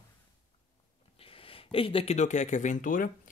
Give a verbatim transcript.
Eis daqui do que é que aventura.